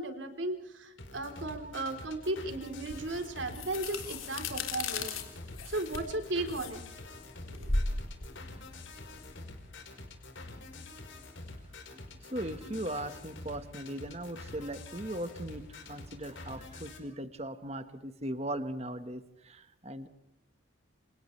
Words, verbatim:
developing uh, com- uh, complete individuals rather than just exam performers. So, what's your take on it? So if you ask me personally, then I would say like we also need to consider how quickly the job market is evolving nowadays. And